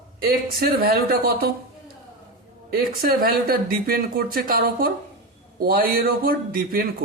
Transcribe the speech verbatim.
x এর ভ্যালুটা কত, এক্স এর ভ্যালুটা ডিপেন্ড করছে কার ওপর, ওয়াই এর ওপর ডিপেন্ড